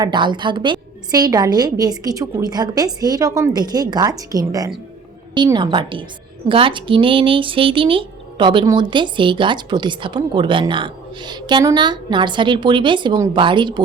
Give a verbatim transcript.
ডাল থাকবে সেই ডালে বেশ কিছু কুড়ি থাকবে, সেই রকম দেখে গাছ কিনবেন। তিন নাম্বার টিপস, গাছ কিনে এনেই সেই দিনই টবের মধ্যে সেই গাছ প্রতিস্থাপন করবেন না, কেননা নার্সারির পরিবেশ এবং বাড়ির